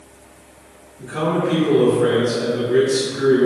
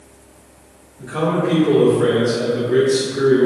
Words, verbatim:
The common people of France have a great superiority